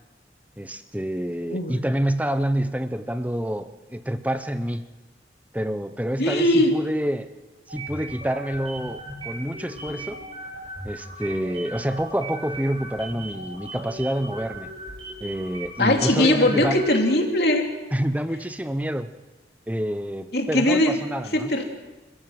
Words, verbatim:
este, y Uy. también me estaba hablando y estaba intentando eh, treparse en mí, pero, pero esta vez sí pude, sí pude quitármelo con mucho esfuerzo. Este, o sea, poco a poco fui recuperando mi, mi capacidad de moverme. Eh, y Ay, pues chiquillo, por obviamente Dios, qué da, terrible. da muchísimo miedo. Eh, Es pero que no me pasó debe nada, ser ¿no? terrible.